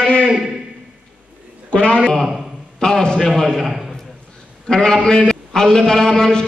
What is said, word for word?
কোরআন তাও শ্রেয় হয়ে যায়, কারণ আপনি আল্লাহ তাআলা মানুষ